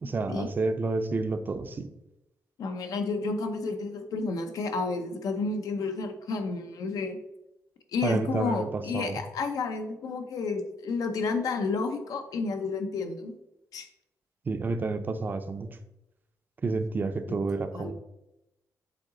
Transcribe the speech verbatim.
O sea, Sí. hacerlo, decirlo, todo, sí. Amena, yo, yo en cambio soy de esas personas que a veces casi no entiendo el sarcasmo, no sé. Y A es mí también me como, y eh, pasaba. hay a veces como que lo tiran tan lógico y ni así lo entiendo. Sí, a mí también me pasaba eso mucho, que sentía que todo era Tal como, cual.